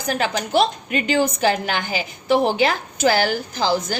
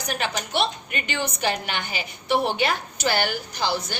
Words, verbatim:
percent अपन को reduce करना है, तो हो गया ट्वेल्व थाउजेंड